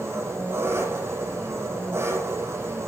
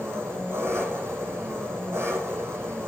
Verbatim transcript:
(no speech)